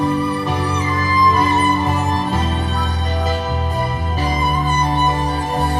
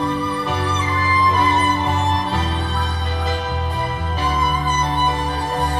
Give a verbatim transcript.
(no speech)